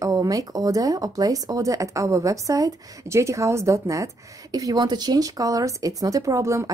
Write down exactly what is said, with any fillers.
or make order or place order at our website j t house dot net. If you want to change colors, it's not a problem.